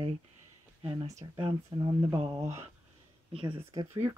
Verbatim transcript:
and I start bouncing on the ball because it's good for your